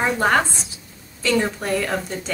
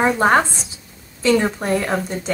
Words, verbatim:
Our last finger play of the day